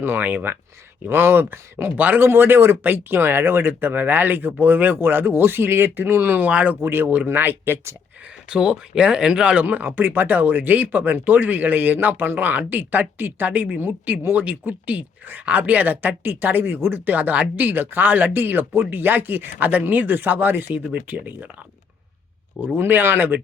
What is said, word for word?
இவன் இவன் இவன் பறக்கும்போதே ஒரு பைத்தியம் இழவெடுத்தவன், வேலைக்கு போகவே கூடாது, ஓசியிலேயே தின்னு வாழக்கூடிய ஒரு நாய் எச்ச. ஸோ என்றாலும் அப்படிப்பட்ட ஒரு ஜெயிப்பவன் தோல்விகளை என்ன பண்ணுறான், அடி தட்டி தடவி முட்டி மோதி குத்தி அப்படியே அதை தட்டி தடவி கொடுத்து அதை அடியில் கால் அடியில் போட்டியாக்கி அதன் மீது சவாரி செய்து வெற்றி அடைகிறான். ஒரு உண்மையான வெற்றி.